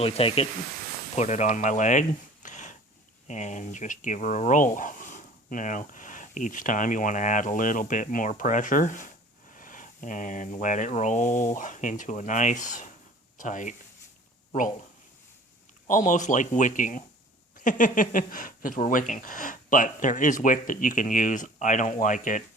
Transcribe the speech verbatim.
Take it, put it on my leg, and just give her a roll. Now, each time you want to add a little bit more pressure and let it roll into a nice, tight roll. Almost like wicking, because we're wicking. But there is wick that you can use. I don't like it.